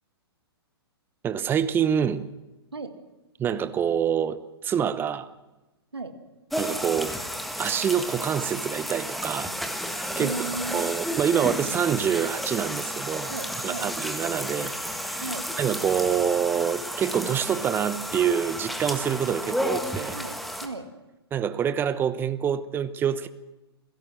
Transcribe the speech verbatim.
なんか最近、はい。なんかこう、妻が、はい。なんかこう、足の股関節が痛いとか、結構こう、まあ今私さんじゅうはちなんですけど、はい。妻がさんじゅうななで、はい。なんかこう、結構年取ったなっていう実感をすることが結構多くて、はい。なんかこれからこう健康って気をつけ